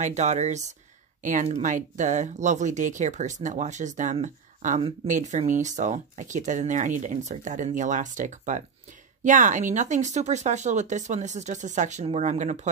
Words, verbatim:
my daughters and my the lovely daycare person that watches them um, made for me. So I keep that in there. I need to insert that in the elastic. But yeah, I mean, nothing super special with this one. This is just a section where I'm going to put